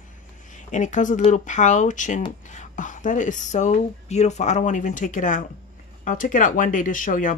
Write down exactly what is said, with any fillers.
And it comes with a little pouch, and oh, that is so beautiful. I don't want to even take it out. I'll take it out one day to show y'all.